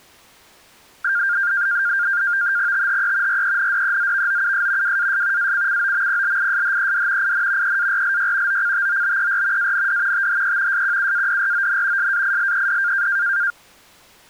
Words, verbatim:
(no speech)